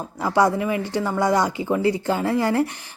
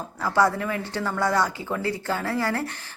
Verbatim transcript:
അപ്പോൾ അതിന് വേണ്ടിയിട്ട് നമ്മളത് ആക്കിക്കൊണ്ടിരിക്കുകയാണ്. ഞാൻ